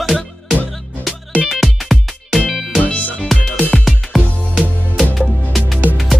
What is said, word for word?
(no speech)